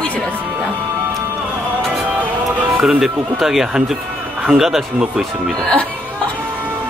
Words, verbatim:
지났습니다. 그런데 꿋꿋하게 한, 한 가닥씩 먹고 있습니다.